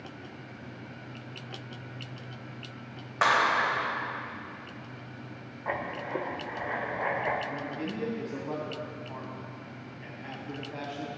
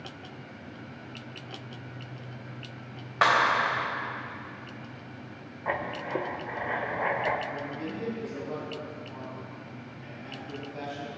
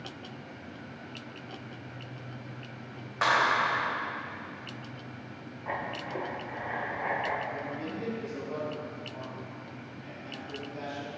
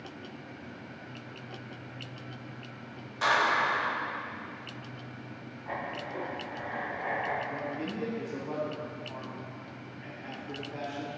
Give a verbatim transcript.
When we make it, it's a rubber arm, and after the fashion